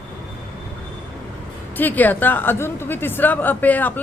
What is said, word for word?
ठीक आहे, आता अजून तुम्ही तिसरा पे आपला